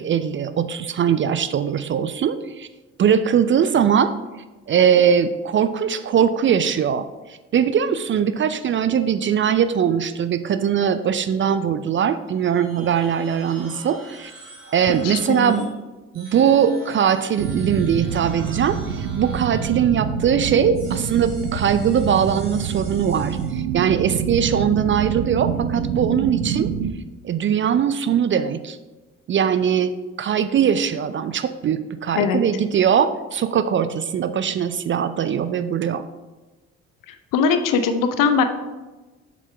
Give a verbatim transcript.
elli, otuz hangi yaşta olursa olsun bırakıldığı zaman e, korkunç korku yaşıyor. Ve biliyor musun birkaç gün önce bir cinayet olmuştu. Bir kadını başından vurdular. Bilmiyorum haberlerle aran nasıl. E, Hiç mesela duymadım. bu katilim diye hitap edeceğim. Bu katilin yaptığı şey aslında kaygılı bağlanma sorunu var. Yani eski eşi ondan ayrılıyor fakat bu onun için e, dünyanın sonu demek. Yani kaygı yaşıyor adam, çok büyük bir kaygı ve Evet. gidiyor sokak ortasında başına silah dayıyor ve vuruyor. Bunlar hep çocukluktan